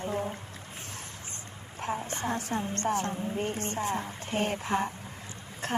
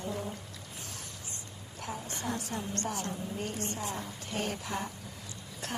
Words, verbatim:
พระสัมวิสาเทพะ